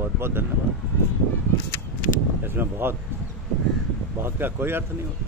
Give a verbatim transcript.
बहुत बहुत धन्यवाद। इसमें बहुत बहुत का कोई अर्थ नहीं होता।